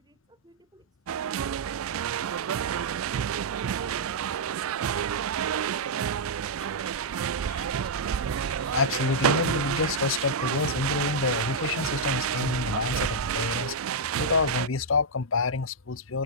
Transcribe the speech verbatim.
Absolutely. Even the biggest test of progress improving the education system is changing the mindset of parents because when we stop comparing schools purely